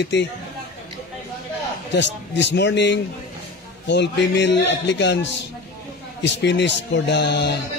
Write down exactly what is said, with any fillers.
Just this morning, all female applicants is finished for the